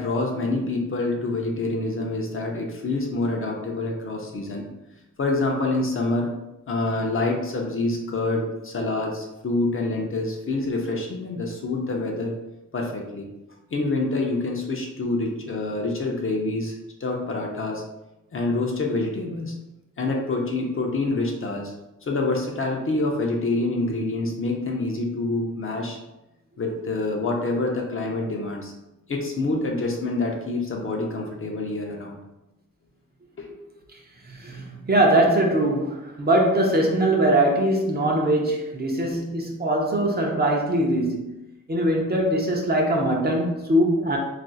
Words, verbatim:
draws many people to vegetarianism is that it feels more adaptable across season. For example, in summer, uh, light sabzis, curd, salads, fruit, and lentils feels refreshing and they suit the weather perfectly. In winter, you can switch to rich, uh, richer gravies, stuffed parathas, and roasted vegetables, and that protein protein rich dals. So the versatility of vegetarian ingredients make them easy to mash with uh, whatever the climate demands. It's smooth adjustment that keeps the body comfortable year around. Yeah, that's uh, true. But the seasonal varieties, non-veg dishes is also surprisingly rich. In winter, dishes like a mutton soup